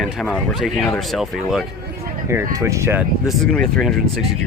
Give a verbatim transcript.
And time out. We're taking another selfie. Look here, Twitch chat. This is gonna be a three sixty degree